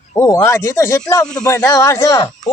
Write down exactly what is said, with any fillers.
ઓ હા જે તો કેટલા ભાઈ ના વાર છે